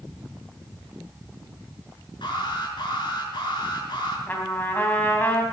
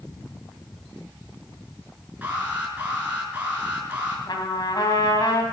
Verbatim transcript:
(no speech)